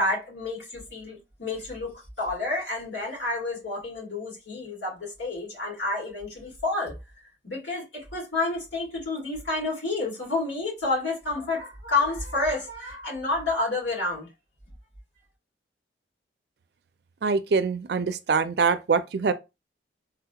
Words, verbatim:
that makes you feel makes you look taller. And when I was walking on those heels up the stage and I eventually fall because it was my mistake to choose these kind of heels. So for me it's always comfort comes first and not the other way around. I can understand that what you have